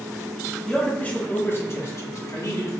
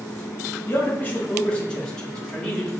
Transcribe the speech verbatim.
Your ambition oversuggestions are needed